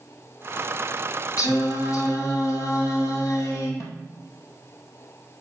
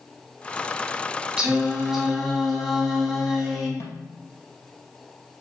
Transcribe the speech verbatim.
Time.